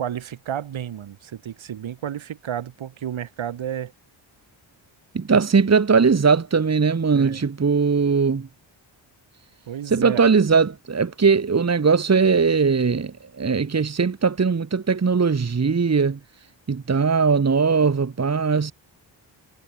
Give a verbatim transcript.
qualificar bem, mano. Você tem que ser bem qualificado porque o mercado é, E tá sempre atualizado também, né, mano? é, Tipo, pois sempre é, atualizado. É porque o negócio é, é que sempre tá tendo muita tecnologia e tal, nova, pá.